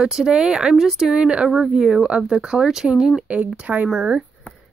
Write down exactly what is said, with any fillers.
So today I'm just doing a review of the color changing egg timer.